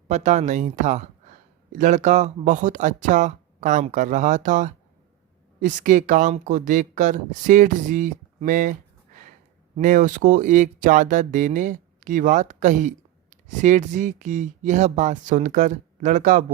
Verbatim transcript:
पता नहीं था। लड़का बहुत अच्छा काम कर रहा था। इसके काम को देखकर सेठ जी में ने उसको एक चादर देने की बात कही। सेठ जी की यह बात सुनकर लड़का